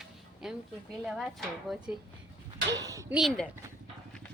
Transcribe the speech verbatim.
એમ કે પહેલાં વાંચો પછી નીંદર.